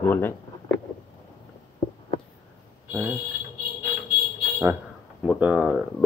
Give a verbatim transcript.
luôn đấy. Đấy. Rồi, một uh,